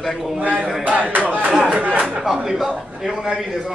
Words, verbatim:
Tengo un... Es una avidez.